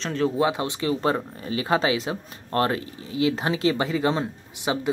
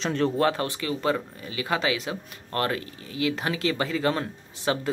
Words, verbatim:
जो हुआ था उसके ऊपर लिखा था ये सब। और ये धन के बहिर्गमन शब्द